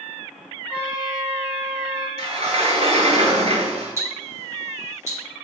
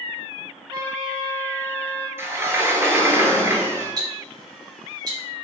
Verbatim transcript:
(no speech)